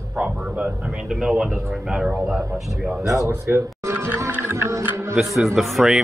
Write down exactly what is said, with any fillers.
proper, but I mean the middle one doesn't really matter all that much, to be honest. That looks good. This is the frame